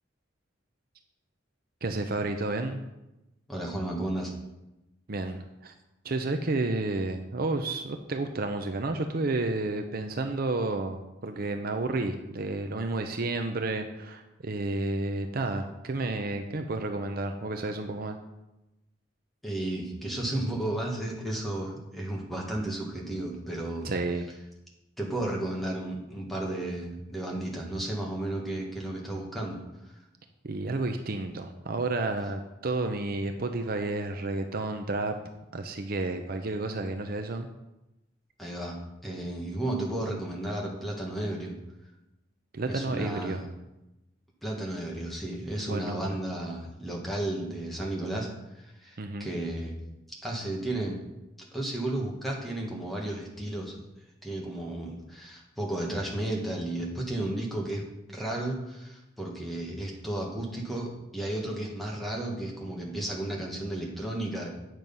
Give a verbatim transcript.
¿Qué haces, Fabri? ¿Todo bien? Hola Juanma, ¿cómo andás? Bien. Che, ¿sabés que a vos, vos te gusta la música, no? Yo estuve pensando, porque me aburrí de lo mismo de siempre. Eh, nada, ¿qué me, qué me puedes recomendar? Vos que sabés un poco más. Y que yo sé un poco más, e- eso es un- bastante subjetivo, pero Sí. te puedo recomendar un, un par de, de banditas, no sé más o menos qué, qué es lo que estás buscando. Y algo distinto. Ahora todo mi Spotify es reggaetón, trap, así que cualquier cosa que no sea eso. Ahí va. Eh, y bueno, te puedo recomendar Plátano Ebrio. Es Plátano ebrio. una... Plátano Ebrio, sí, es Buen una nombre. banda local de San Nicolás Ujú. que hace, tiene, o si vos los buscás, tiene como varios estilos, tiene como un poco de thrash metal y después tiene un disco que es raro porque es todo acústico y hay otro que es más raro que es como que empieza con una canción de electrónica